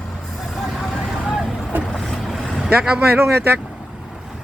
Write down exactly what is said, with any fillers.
แจ็คเอาไม่ลงไงแจ็ค